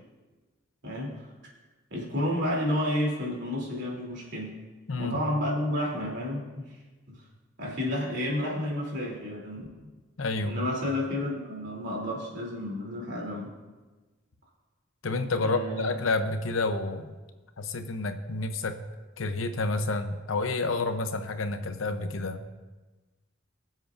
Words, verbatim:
فاهم؟ الكروم عادي ان هو ايه في النص كده مش مشكله. امم. وطبعا بقى جنبه لحمه، فاهم؟ اكيد لح- يا اما لحمه يا اما فراخ يعني. ايوه. انما ساده كده ما اقدرش، لازم لازم احرق دم. طب انت جربت آه، اكله قبل كده وحسيت انك نفسك كرهيتها مثلا، او ايه اغرب مثلا حاجه انك اكلتها قبل كده؟